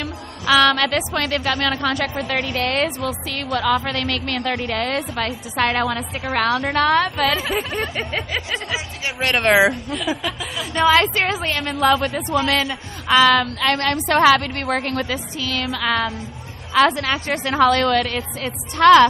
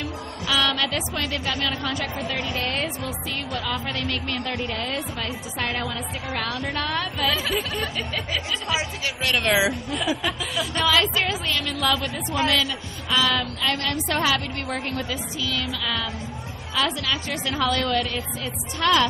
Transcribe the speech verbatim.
Um, at this point, they've got me on a contract for thirty days. We'll see what offer they make me in thirty days, if I decide I want to stick around or not. But it's hard to get rid of her. No, I seriously am in love with this woman. Um, I'm, I'm so happy to be working with this team. Um, as an actress in Hollywood, it's it's tough.